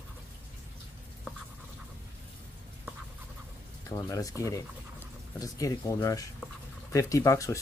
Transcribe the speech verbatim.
Come on, let us get it. Let us get it, Gold Rush. fifty bucks was